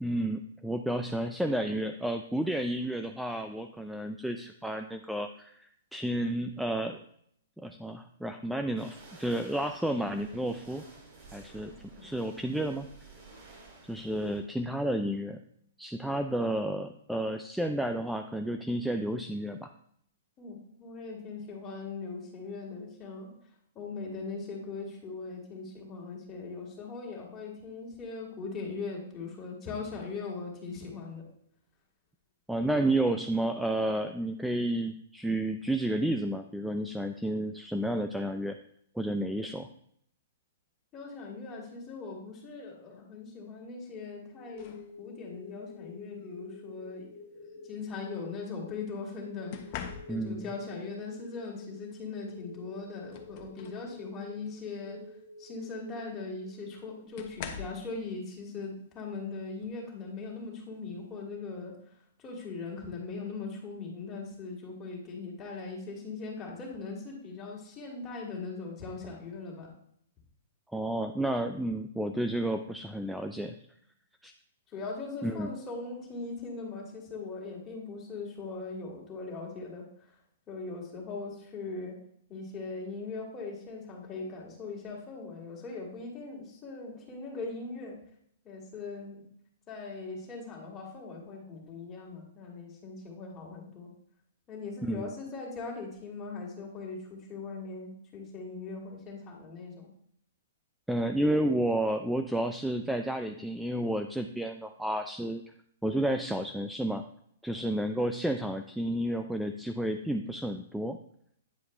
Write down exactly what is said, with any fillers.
嗯，我比较喜欢现代音乐。呃，古典音乐的话，我可能最喜欢那个听呃呃什么 Rachmaninoff，就是拉赫玛尼诺夫，还是怎么？是我拼对了吗？就是听他的音乐。其他的呃现代的话，可能就听一些流行乐吧。嗯，我也挺喜欢流行乐的，像欧美的那些歌曲我也挺喜欢，而且有时候也会听一些古典乐，比如说交响乐，我挺喜欢的。哦，那你有什么呃，你可以举举几个例子吗？比如说你喜欢听什么样的交响乐，或者哪一首？交响乐啊，其实我不是呃很喜欢那些太古典的交响乐，比如说呃经常有那种贝多芬的那种交嗯。响乐，但是这种其实听的挺多的。我我比较喜欢一些新生代的一些作作曲家，所以其实他们的音乐可能没有那么出名，或者这个作曲人可能没有那么出名，但是就会给你带来一些新鲜感。这可能是比较现代的那种交响乐了吧。哦，那嗯，我对这个不是很了解。主要就是放嗯。松听一听的嘛。其实我也并不是说有多了解的，就有时候去一些音乐会现场可以感受一下氛围，有时候也不一定是听那个音乐，也是在现场的话氛围会很不一样嘛，让你心情会好很多。那你是主要是嗯。在家里听吗？还是会出去外面去一些音乐会现场的那种？嗯，因为我我主要是在家里听，因为我这边的话是我住在小城市嘛，就是能够现场听音乐会的机会并不是很多。